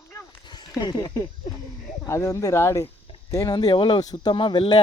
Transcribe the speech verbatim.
அது வந்து ராடு. தேன் வந்து எவ்வளோ சுத்தமாக வெள்ளையாக